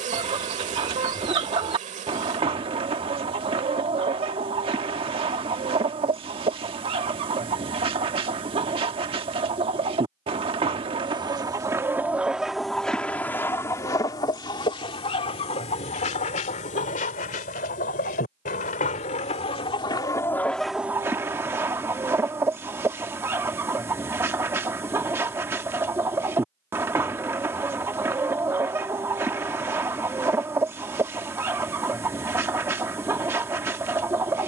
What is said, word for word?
(no speech)